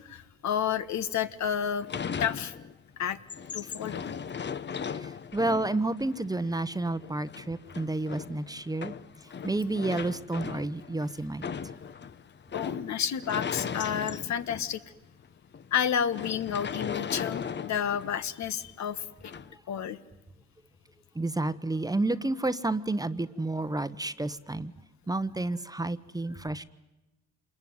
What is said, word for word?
or is that a tough act to follow? Well, I'm hoping to do a national park trip in the U S next year. Maybe Yellowstone or Yosemite. Oh, national parks are fantastic. I love being out in nature, the vastness of it all. Exactly. I'm looking for something a bit more rugged this time. Mountains, hiking, fresh